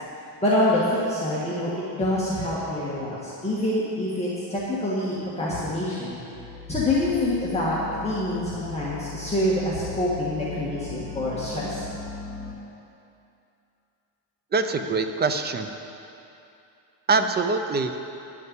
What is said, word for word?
But on the flip side, you know, it does help me relax, even if it's technically procrastination. So do you think that cleaning sometimes serve as a coping mechanism for stress? That's a great question. Absolutely.